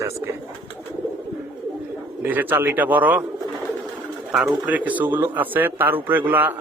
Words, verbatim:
আজকে দেশের চাল লিটা বড়, তার উপরে কিছুগুলো আছে, তার উপরে গুলা